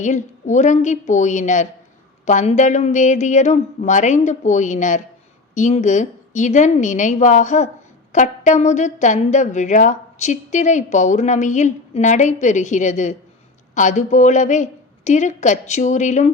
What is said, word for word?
உறங்கிப் போயினர். பந்தலும் வேதியரும் மறைந்து போயினர். இங்கு இதன் நினைவாக கட்டமுது தந்த விழா சித்திரை பௌர்ணமியில் நடைபெறுகிறது. அதுபோலவே திருக்கச்சூரிலும்